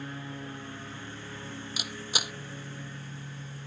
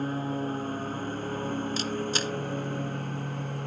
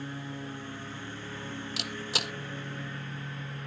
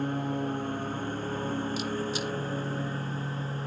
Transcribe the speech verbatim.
(no speech)